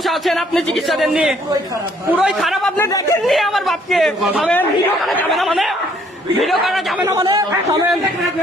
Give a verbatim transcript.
আছেন আপনি চিকিৎসা দেননি, পুরোই খারাপ। আপনি দেখেননি আমার বাপকে, ভিডিও করা যাবে না মানে ভিডিও করা যাবে না মানে